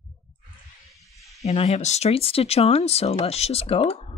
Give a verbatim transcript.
And I have a straight stitch on, so let's just go.